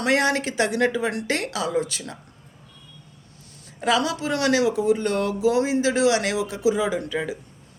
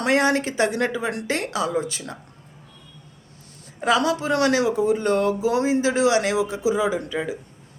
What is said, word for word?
సమయానికి తగినటువంటి ఆలోచన. రామాపురం అనే ఒక ఊరిలో గోవిందుడు అనే ఒక కుర్రోడు ఉంటాడు.